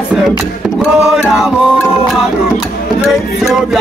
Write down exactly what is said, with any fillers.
Mora mo anu, Ethiopia.